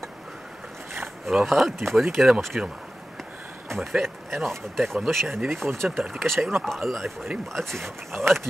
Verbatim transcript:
Allora tipo di chiede ma scusa ma come fai? Eh no, te quando scendi devi concentrarti che sei una palla e poi rimbalzi, no? Allora,